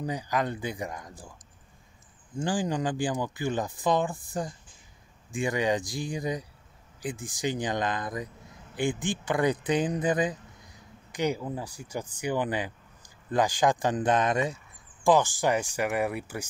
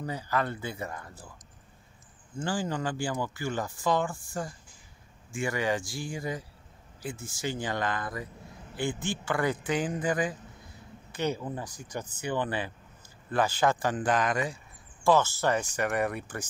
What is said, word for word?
al degrado. Noi non abbiamo più la forza di reagire e di segnalare e di pretendere che una situazione lasciata andare possa essere ripristinata.